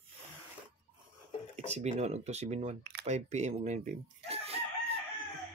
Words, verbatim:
eight seven one ug two seven one, five p m ug nine p m